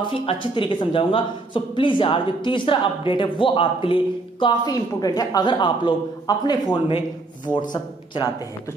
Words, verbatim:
काफी अच्छी तरीके से समझाऊंगा। सो प्लीज यार जो तीसरा अपडेट है वो आपके लिए काफी इंपोर्टेंट है अगर आप लोग अपने फोन में व्हाट्सएप चलाते हैं। तो